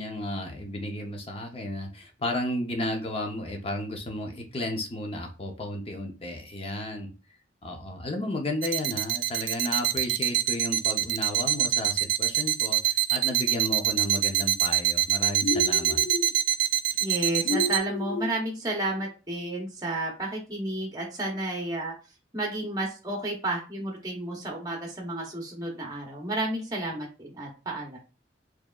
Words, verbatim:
'Yang, ah, ibinigay mo sa akin na parang ginagawa mo, eh, parang gusto mong i-cleanse muna ako paunti-unti, 'yan. Oo, alam mo maganda 'yan, ah, talagang na-appreciate ko yung pag-unawa mo sa sitwasyon ko at nabigyan mo ako ng magandang payo. Maraming salamat. Yes, at alam mo maraming salamat din sa pakikinig at sana'y, ah, maging mas okey pa yung routine mo sa umaga sa mga susunod na araw. Maraming salamat din at paalam.